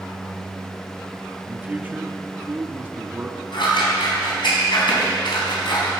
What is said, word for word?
In future, crews must be worked